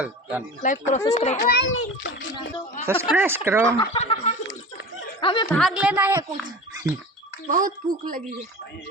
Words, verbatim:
Like करो, subscribe करो, subscribe करो। हमें भाग लेना है कुछ, बहुत भूख लगी है।